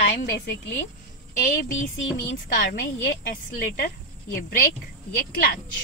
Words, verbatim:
Time basically A B C means car में ये accelerator, ये ब्रेक, ये क्लच।